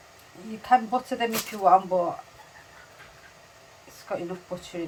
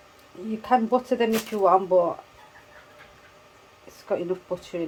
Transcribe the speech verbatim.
You can butter them if you want, but it's got enough butter in